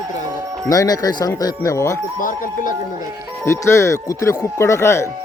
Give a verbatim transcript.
नाही नाही काही सांगता येत नाही बाबा. इथले कुत्रे खूप कडक आहे.